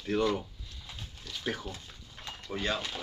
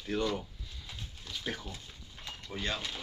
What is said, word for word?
Teodoro Espejo Collado.